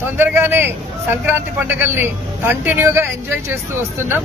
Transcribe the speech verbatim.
తొందరగానే సంక్రాంతి పండుగల్ని కంటిన్యూగా ఎంజాయ్ చేస్తూ వస్తున్నాం.